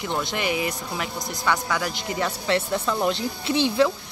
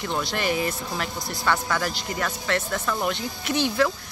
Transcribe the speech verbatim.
Que loja é essa? Como é que vocês fazem para adquirir as peças dessa loja incrível